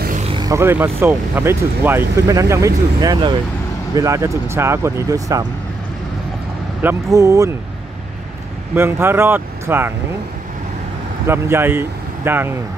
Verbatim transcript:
เขาก็เลยมาส่งทำให้ถึงไวขึ้นไม่นั้นยังไม่ถึงแน่เลยเวลาจะถึงช้ากว่านี้ด้วยซ้ำลำพูนเมืองพระรอดขลังลำไยดัง